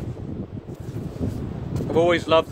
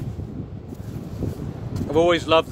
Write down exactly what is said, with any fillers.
I've always loved